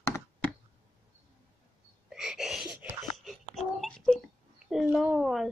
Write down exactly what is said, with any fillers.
Lol.